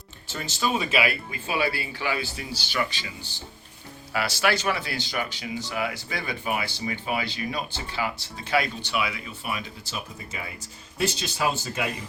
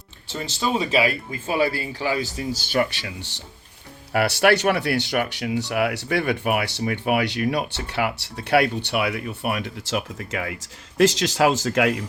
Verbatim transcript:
To install the gate, we follow the enclosed instructions. Uh, stage one of the instructions uh, is a bit of advice, and we advise you not to cut the cable tie that you'll find at the top of the gate. This just holds the gate in